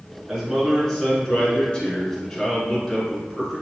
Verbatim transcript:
As mother and son dried their tears, the child looked up with perfect